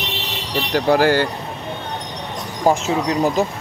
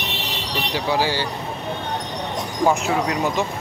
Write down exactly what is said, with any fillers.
করতে পারে পাঁচশো রুপির মতো।